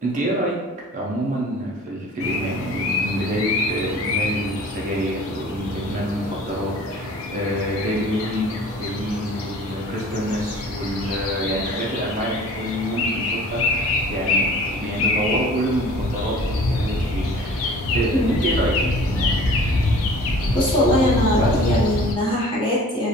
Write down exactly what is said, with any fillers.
أنتِ إيه رأيِك عمومًا في ال في الإدمان؟ يعني من بداية إدمان السجاير وإدمان المخدرات آآ زي النيكوتين والكافيين والcrystal meth وال يعني الحاجات الأنواع اللي ممكن نشوفها يعني يعني بيطوّروا كل المخدرات والحاجات دي. آآ أنتِ إيه رأيِك؟ بُص والله أنا رأيي يعني إنها حاجات يعني